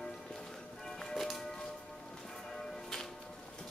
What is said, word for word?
(no speech)